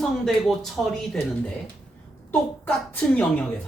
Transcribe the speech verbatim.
완성되고 처리되는데 똑같은 영역에서